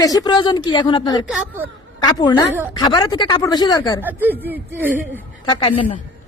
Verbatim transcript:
বেশি প্রয়োজন কি এখন আপনাদের? কাপড়। কাপড় না, খাবারের থেকে কাপড় বেশি দরকার। থাক, কাঁদেন না।